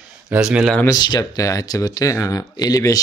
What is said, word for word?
Razmerlarimiz chiqyapti, aytib o'tdi. ellik besh